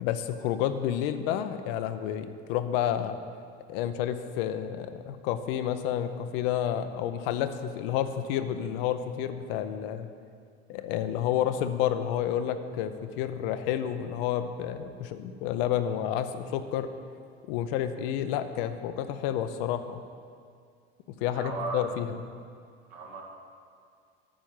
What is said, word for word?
بس خروجات بالليل بقى يا لهوي، تروح بقى آه، مش عارف آه، كافيه مثلا، الكافيه ده او محلات فط- اللي هو الفطير، اللي هو الفطير بتاع ال- آه، اللي هو راس البر، اللي هو يقول لك فطير حلو اللي هو ب- بش- بلبن وعسل وسكر ومش عارف ايه. لا كانت خروجاتها حلوه الصراحه، وفيها حاجات تتذوق فيها. عامة